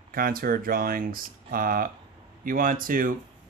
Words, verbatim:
contour drawings, uh, you want to